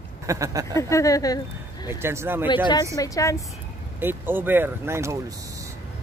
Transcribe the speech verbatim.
May chance na, may, may chance. chance. May chance, may chance. eight over nine holes.